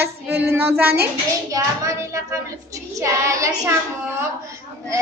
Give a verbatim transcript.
اسم نازنین؟ میگم من این لقب لفچیچه یشمو